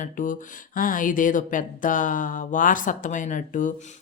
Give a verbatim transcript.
అన్నట్టు ఇదేదో పెద్ద వారసత్వమైనట్టు